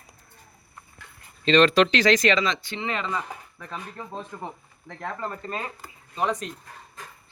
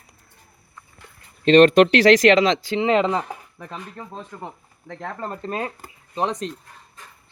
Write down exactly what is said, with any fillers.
இது ஒரு தொட்டி சைஸ் இடம் தான், சின்ன இடம் தான். இந்த கம்பிக்கும் போஸ்ட்டுக்கும் இந்த கேப்பில் மட்டுமே துளசி